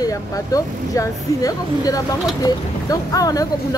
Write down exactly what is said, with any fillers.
ya bato Jansine ko bundela bango te donc a on a ko